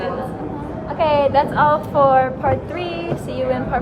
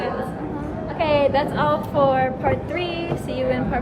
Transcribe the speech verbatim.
Okay, that's all for part three. See you in part